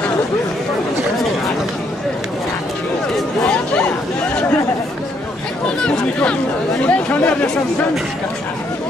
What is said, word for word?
Kan jag läsa svenska?